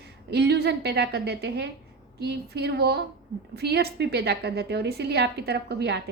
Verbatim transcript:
illusion पैदा कर देते हैं कि फिर वो फियर्स भी पैदा कर देते हैं और इसीलिए आपकी तरफ कभी आते